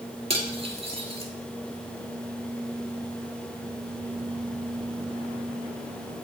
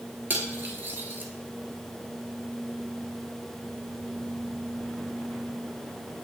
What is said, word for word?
(no speech)